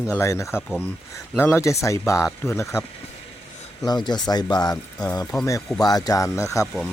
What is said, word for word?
อะไรนะครับผมแล้วเราจะใส่บาตรด้วยนะครับเราจะใส่บาตรพ่อแม่ครูบาอาจารย์นะครับผม